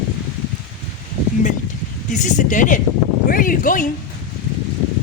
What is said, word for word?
Mate, this is a dead end. Where are you going?